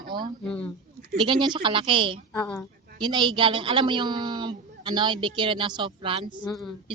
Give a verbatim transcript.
Oh. Mm. Di ganyan siya kalaki. Oo. Yun ay galing, alam mo yung ano, bikira na soft runs. Mm-mm.